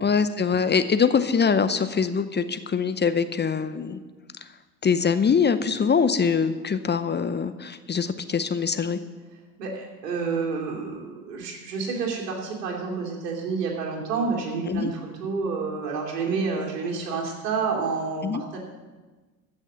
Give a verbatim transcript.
Ouais, c'est vrai et et donc au final, alors sur Facebook, heu, tu communiques avec, hem, tes amis, heu, plus souvent ou c'est, heu, que par, heu, les autres applications de messagerie? Mmh mh. Mmh mh.